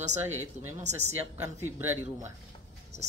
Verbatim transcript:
Saya itu memang saya siapkan fibra di rumah.